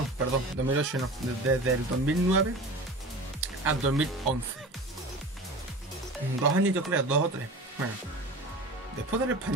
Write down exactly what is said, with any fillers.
perdón, dos mil ocho no, desde el dos mil nueve al dos mil once. Dos años yo creo, dos o tres. Bueno, después del español